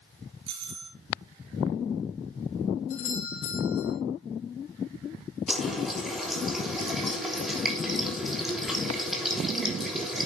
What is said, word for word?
(no speech)